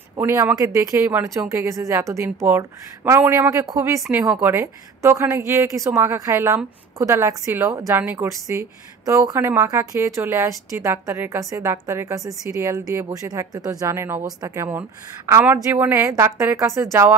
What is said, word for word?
উনি আমাকে দেখেই মানে চমকে গেছে যে এতদিন পর, মানে উনি আমাকে খুবই স্নেহ করে। তো ওখানে গিয়ে কিছু মাখা খাইলাম, ক্ষুধা লাগছিল, জার্নি করছি। তো ওখানে মাখা খেয়ে চলে আসছি ডাক্তারের কাছে। ডাক্তারের কাছে সিরিয়াল দিয়ে বসে থাকতে তো জানেন অবস্থা কেমন। আমার জীবনে ডাক্তারের কাছে যাওয়া